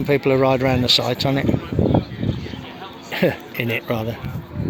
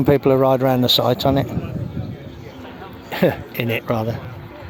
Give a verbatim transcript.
People will ride around the site on it. In it, rather.